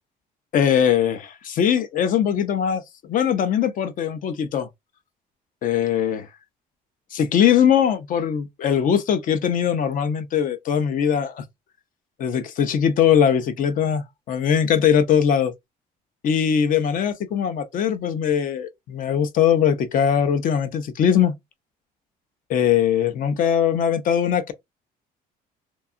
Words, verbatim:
Eh, sí, es un poquito más, bueno, también deporte, un poquito. Eh, Ciclismo, por el gusto que he tenido normalmente de toda mi vida, desde que estoy chiquito, la bicicleta, a mí me encanta ir a todos lados. Y de manera así como amateur, pues me, me ha gustado practicar últimamente el ciclismo. Eh, nunca me ha aventado una